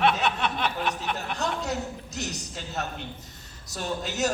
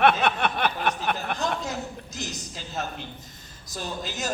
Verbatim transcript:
Then, how can this can help me? So a year